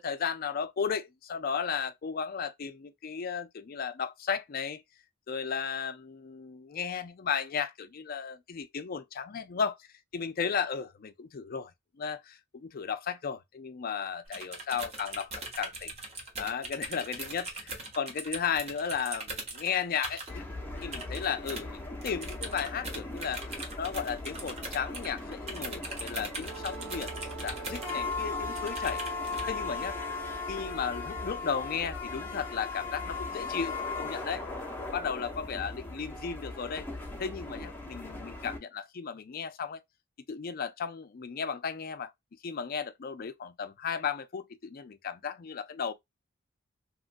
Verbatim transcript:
thời gian nào đó cố định, sau đó là cố gắng là tìm những cái, ơ, kiểu như là, đọc sách này, rồi là, ừm, nghe những cái bài nhạc, kiểu như là, cái gì Tiếng ồn trắng ấy, đúng không? Thì mình thấy là, ừ, mình cũng thử rồi, cũng, a, cũng thử đọc sách rồi, thế nhưng mà chả hiểu sao càng đọc lại càng tỉnh. Đấy, cái đấy là cái thứ nhất. Còn cái thứ hai nữa là nghe nhạc ấy, thì mình thấy là, ừ, mình cũng tìm những cái bài hát, kiểu như là, nó, gọi là, tiếng ồn trắng, nhạc dễ ngủ, rồi là tiếng sóng biển, rạng rích này kia, tiếng suối chảy. Thế nhưng mà nhá, khi mà lúc lúc đầu nghe thì đúng thật là cảm giác nó cũng dễ chịu, công nhận đấy. Bắt đầu là có vẻ là định lim dim được rồi đây. Thế nhưng mà nhá, mình mình cảm nhận là khi mà mình nghe xong ấy, thì tự nhiên là trong mình nghe bằng tai nghe mà, thì khi mà nghe được đâu đấy khoảng tầm hai ba mươi phút thì tự nhiên mình cảm giác như là cái đầu